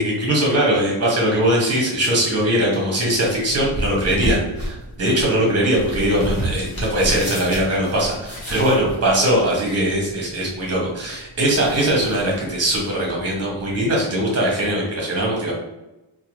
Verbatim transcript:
Incluso, claro, en base a lo que vos decís, yo si lo viera como ciencia ficción no lo creería. De hecho, no lo creería porque digo, no, no puede ser, esto en la vida real no pasa. Pero bueno, pasó, así que es, es, es muy loco. Esa, esa es una de las que te súper recomiendo, muy linda. Si te gusta el género inspiracional, tío,